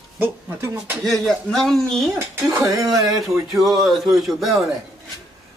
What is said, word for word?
不，我听我。爷爷，那你你快来出去出去办了。